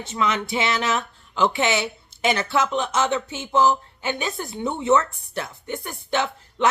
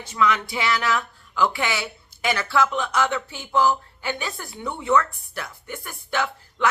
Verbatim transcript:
Montana, okay, and a couple of other people. And this is New York stuff. This is stuff like